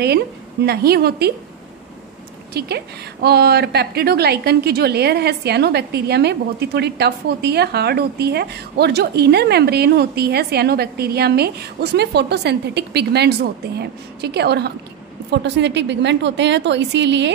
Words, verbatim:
Train नहीं होती, ठीक है। और पेप्टिडोग्लाइकन की जो लेयर है सियानोबैक्टीरिया में बहुत ही थोड़ी टफ होती है, हार्ड होती है। और जो इनर मेम्ब्रेन होती है सियानोबैक्टीरिया में, उसमें फोटोसिंथेटिक पिगमेंट्स होते हैं, ठीक है। और फोटोसिंथेटिक पिगमेंट होते हैं तो इसीलिए